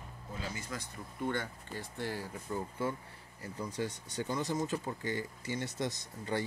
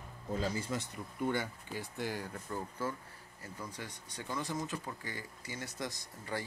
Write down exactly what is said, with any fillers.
o la misma estructura que este reproductor. Entonces se conoce mucho porque tiene estas rayitas